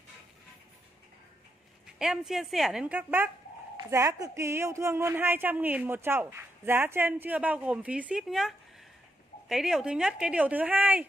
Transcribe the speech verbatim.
Em chia sẻ đến các bác giá cực kỳ yêu thương luôn, hai trăm nghìn một chậu. Giá trên chưa bao gồm phí ship nhá. Cái điều thứ nhất. Cái điều thứ hai,